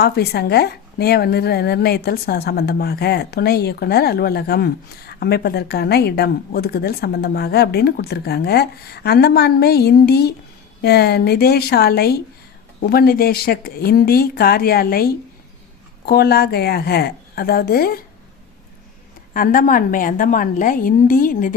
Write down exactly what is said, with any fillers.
Office அங்கே நிர்ணயித்தல் சம்பந்தமாக, துணை இயக்குனர் அலுவலகம் அமைப்பதற்கான இடம் ஒதுக்குதல் சம்பந்தமாக அப்படின்னு கொடுத்துருக்காங்க. அந்தமான் மே இந்தி நிதேஷாலை உபநிதேஷக் இந்தி காரியாலை கோலா கயா ஹை. அதாவது அந்தமான் மே அந்தமானில் இந்தி நிதி